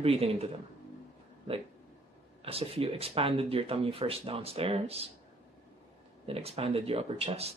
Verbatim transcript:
breathing into them, like as if you expanded your tummy first downstairs, then expanded your upper chest,